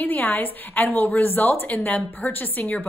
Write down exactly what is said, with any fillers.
in the eyes and will result in them purchasing your book.